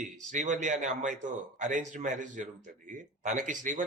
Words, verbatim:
శ్రీవల్లి అనే అమ్మాయితో arranged marriage జరుగుతుంది. తనకి శ్రీవల్లి